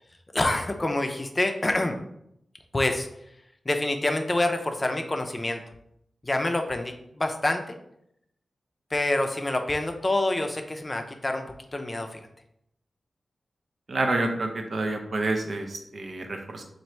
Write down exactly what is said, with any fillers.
Como dijiste, pues, definitivamente voy a reforzar mi conocimiento. Ya me lo aprendí bastante, pero si me lo aprendo todo, yo sé que se me va a quitar un poquito el miedo, fíjate. Claro, yo creo que todavía puedes, este, reforzar